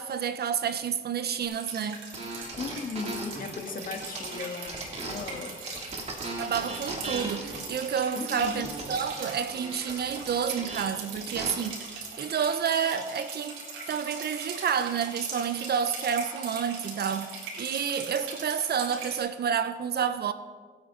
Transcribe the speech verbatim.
fazer aquelas festinhas clandestinas, né? É porque você batia, acabava com tudo. E o que eu ficava pensando é que a gente tinha idoso em casa, porque assim, idoso é, é quem estava bem prejudicado, né? Principalmente idosos que eram fumantes e tal. E eu fico pensando, a pessoa que morava com os avós,